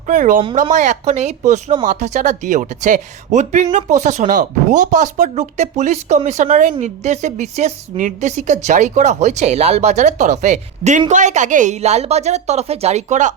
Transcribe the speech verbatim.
রমরমায় এখন এই প্রশ্ন মাথাচাড়া দিয়ে উঠেছে। উদ্বিগ্ন প্রশাসনও। ভুয়ো পাসপোর্ট রুখতে পুলিশ কমিশনারের নির্দেশে বিশেষ নির্দেশিকা জারি করা হয়েছে লালবাজারের তরফে। দিন কয়েক আগেই লালবাজারের তরফে জারি করা